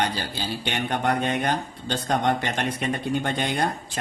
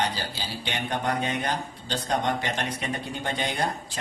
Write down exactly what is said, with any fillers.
भाजक यानी टेन का भाग जाएगा तो दस का भाग पैंतालीस के अंदर कितनी बार जाएगा,